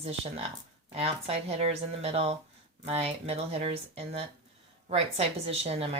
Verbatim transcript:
position though. My outside hitter is in the middle, my middle hitter is in the right side position, and my